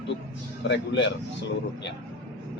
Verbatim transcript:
untuk reguler seluruhnya.